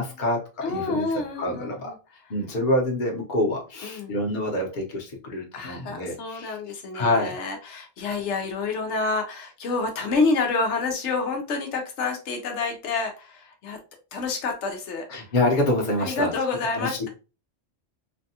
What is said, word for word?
ますか？とかいう風にさ会うならば、うん、それは全然向こうはうん。いろんな話題を提供してくれると思うあら、ので、そうなんですはい。ね。いやいや、いろいろな、今日はためになるお話をほんとにたくさんしていただいて、いや、た楽しかったです。いや、ありがとうございあました。すりがとうごごくざいました。楽しい